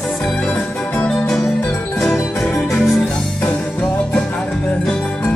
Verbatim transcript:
(no speech)